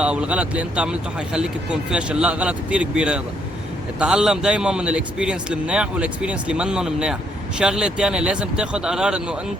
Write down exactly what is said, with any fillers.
او الغلط اللي انت عملته حيخليك تكون فاشل، لا غلط كتير كبير هذا. اتعلم دايما من الاكسبيرينس المناح والاكسبيرينس اللي منهم مناح. شغله ثانيه لازم تاخذ قرار انه انت